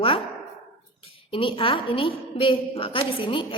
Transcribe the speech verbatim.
Ini A, ini B. Maka di sini